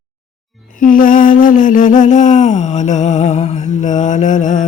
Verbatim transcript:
La la la la la la la la la.